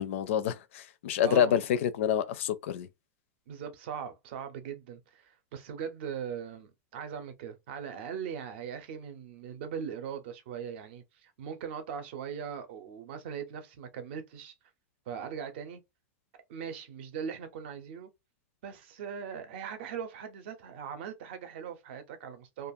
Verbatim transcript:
الموضوع ده مش قادر اقبل اه فكرة ان انا اوقف سكر دي. بالظبط، صعب صعب جدا. بس بجد آه، عايز اعمل كده على الاقل يا يا اخي، من من باب الاراده شويه يعني. ممكن اقطع شويه ومثلا لقيت نفسي ما كملتش فارجع تاني. ماشي، مش ده اللي احنا كنا عايزينه، بس آه، اي حاجه حلوه في حد ذاتها، عملت حاجه حلوه في حياتك على مستوى